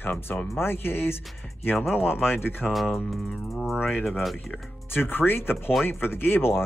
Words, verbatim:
come. So in my case, yeah, I'm gonna want mine to come right about here. To create the point for the gable on